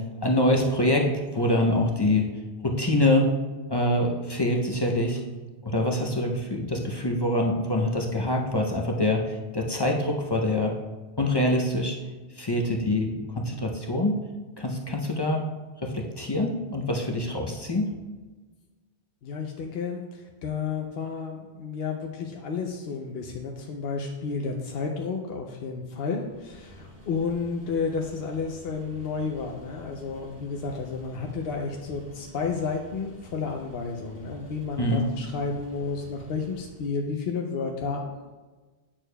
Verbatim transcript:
ein neues Projekt, wo dann auch die Routine äh, fehlt sicherlich? Oder was hast du da Gefühl das Gefühl, woran woran hat das gehakt? War es einfach der der Zeitdruck, war der unrealistisch? Fehlte die Konzentration? Kannst kannst du da reflektieren und was für dich rausziehen? Ja, ich denke, da war ja wirklich alles so ein bisschen, ne? Zum Beispiel der Zeitdruck auf jeden Fall und, äh, dass das alles, ähm, neu war, ne? Also, wie gesagt, also man hatte da echt so zwei Seiten voller Anweisungen, ne, wie man was Mhm. schreiben muss, nach welchem Stil, wie viele Wörter.